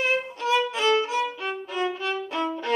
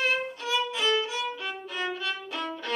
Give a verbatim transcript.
(no speech)